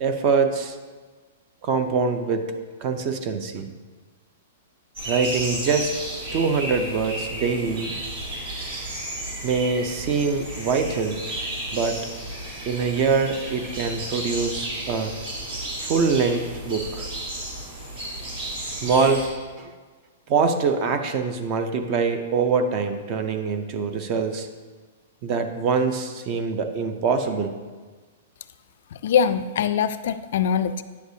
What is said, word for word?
Efforts compound with consistency. Writing just two hundred words daily may seem vital, but in a year it can produce a full length book. Small positive actions multiply over time, turning into results that once seemed impossible. Yeah, I love that analogy.